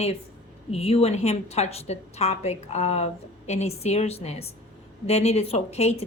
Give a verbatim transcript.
if you and him touch the topic of any seriousness, then it is okay to